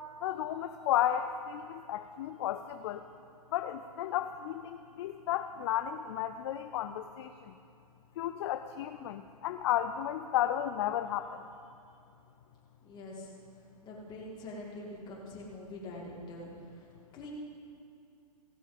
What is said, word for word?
The room is quiet, sleep is actually possible, but instead of sleeping, we start planning imaginary conversation, future achievements, and arguments that will never happen. Yes, the brain suddenly becomes a movie director. Cre-